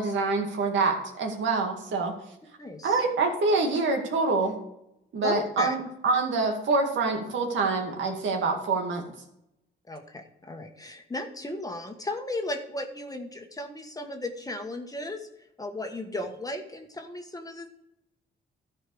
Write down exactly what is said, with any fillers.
design for that as well. So nice. I, I'd say a year total, but okay. on, on the forefront full time, I'd say about four months. Okay. All right. Not too long. Tell me like what you enjoy. Tell me some of the challenges, uh, what you don't like, and tell me some of the